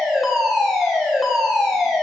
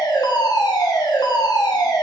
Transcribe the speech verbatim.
(no speech)